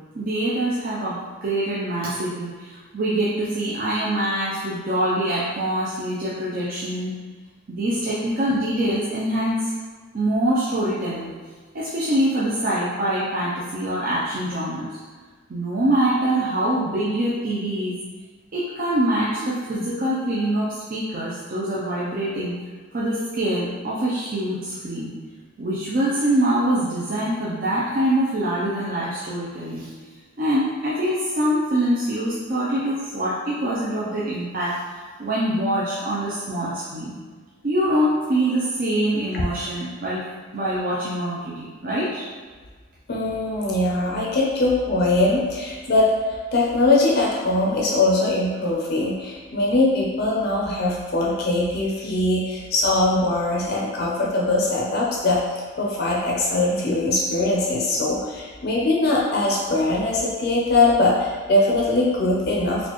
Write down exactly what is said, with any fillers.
Theaters have upgraded massively. We get to see IMAX with Dolby Atmos, laser projection. These technical details enhance more storytelling, especially for the sci-fi, fantasy, or action genres. No matter how big your T V is, it can't match the physical feeling of speakers. Those are vibrating for the scale of a huge screen. Visuals in now was designed for that kind of larger than life storytelling. And I feel some films use thirty to forty percent of their impact when watched on the small screen. You don't feel the same emotion while, while watching on T V, right? Mm, yeah, I get your point, but technology at home is also improving. Many people now have four K T V, sound bars, and comfortable setups that provide excellent viewing experiences. So maybe not as grand as a theater, but definitely good enough